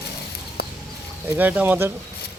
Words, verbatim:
এই গাড়িটা আমাদের